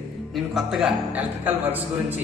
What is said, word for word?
నేను కొత్తగా electrical works గురించి